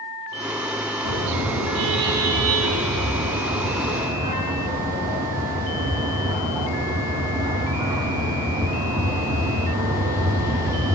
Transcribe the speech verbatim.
(no speech)